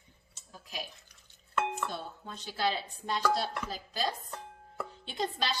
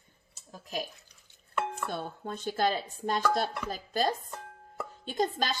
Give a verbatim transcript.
Okay, so once you got it smashed up like this, you can smash